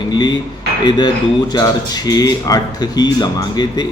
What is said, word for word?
ਲਈ ਇਹਦਾ ਦੋ ਚਾਰ ਛੇ ਅੱਠ ਹੀ ਲਵਾਂਗੇ ਤੇ